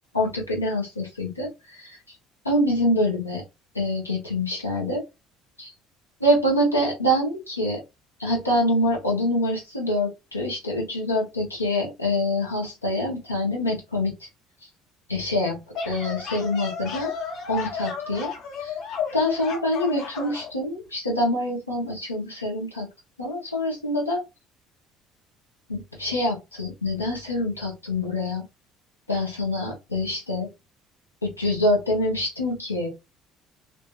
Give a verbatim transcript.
Ortopedi hastasıydı ama bizim bölüme, eee, getirmişlerdi ve bana de dendi ki hatta numara oda numarası dörttü. İşte üç yüz dörtteki, eee, hastaya bir tane Metpamid, eee, şey yap, eee, serum hazırla, onu tak diye. Daha sonra ben de götürmüştüm. İşte damar yolum açıldı, serum taktık falan. Sonrasında da şey yaptı, "Neden serum taktın buraya? Ben sana, işte, üç yüz dört dememiştim ki."